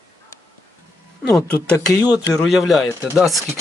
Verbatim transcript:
Ну, тут такий отвір, уявляєте, да, скільки